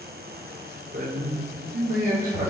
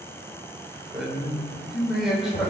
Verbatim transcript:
Uh, you may expect